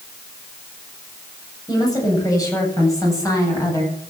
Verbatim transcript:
He must have been pretty sure from some sign or other.